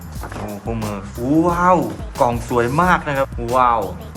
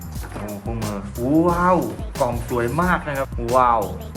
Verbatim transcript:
โอ้พวกมือว้าวกล่องสวยมากนะครับว้าว